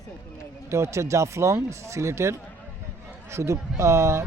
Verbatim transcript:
এটা হচ্ছে জাফলং সিলেটের, শুধু